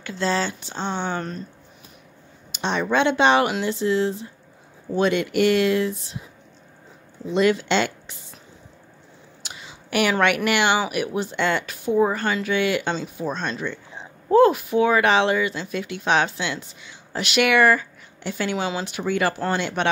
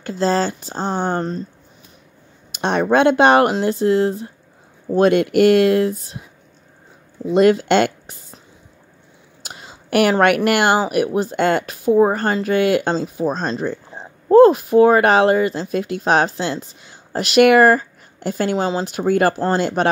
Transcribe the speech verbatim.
that um, I read about, and this is what it is. LiveX. And right now it was at four hundred, I mean four hundred, woo, four dollars and fifty-five cents a share, if anyone wants to read up on it. But